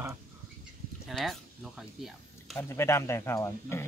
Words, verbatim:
นั่นแหละนกเขาอีเปียกท่านจะไปดำแต่เขาอ่ะ